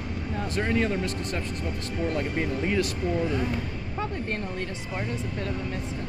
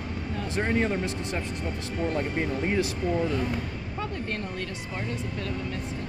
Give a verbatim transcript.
No. Is there any other misconceptions about the sport, like it being an elitist sport? Or? Probably being an elitist sport is a bit of a misconception.